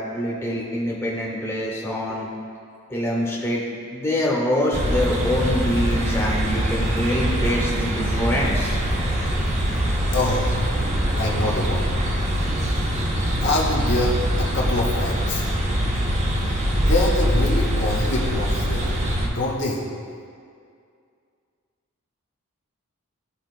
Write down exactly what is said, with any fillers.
little independent place on Elm Street. They roast their own beats and you can really taste the difference. Oh, I know the one. I've been there a couple of times. They are the really positive ones, don't they?